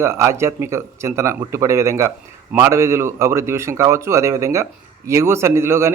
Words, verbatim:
ఆధ్యాత్మిక చింతన ముట్టిపడే విధంగా మాడవీధులు అభివృద్ధి విషయం కావచ్చు, అదేవిధంగా ఎగువ సన్నిధిలో కానీ